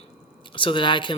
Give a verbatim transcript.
so that I can